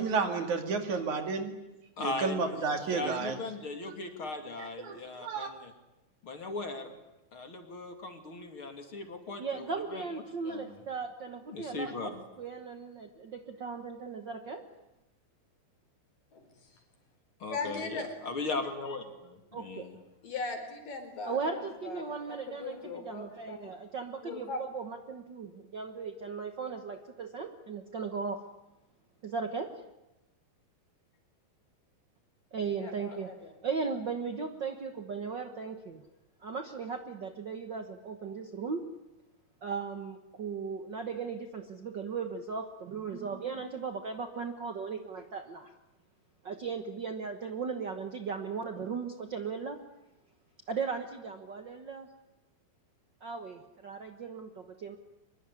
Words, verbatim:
lang interjection baden kan mabda che ga ya yo ke ka ja ya banya wer lebe kang dung ni ya ne se ba ko ya kam ne tumle ta ta na kuti ya ko ya nan dekta tan tan tan nazar ka okay abi ya banya wer okay yeah didn't ba aware just give me one minute then I keep it down chan ba kan you go martin too jam do it and my phone is like two percent and it's going to go off. Is that okay? Ayan, thank you. Ayan, Banyujok, thank you. Kubanyawer, thank you. I'm actually happy that today you guys have opened this room. Um, ku not any differences because we resolve the blue resolve. Yeah, not about I about plan call or anything like that. Nah, actually, could be an alternate one in the Aganti jam in one of the rooms. What you will? Ada ranchi jam walella. Awe, rara jeng nam tokachem.